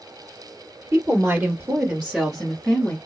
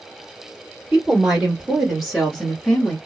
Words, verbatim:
People might employ themselves in a family